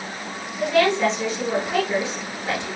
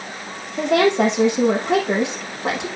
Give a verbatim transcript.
His ancestors, who were Quakers, went to